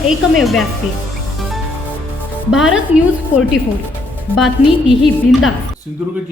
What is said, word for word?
एकमेव व्यासपीठ Bharat news forty four, बातमी तीही बिंदास. सिंधुदुर्ग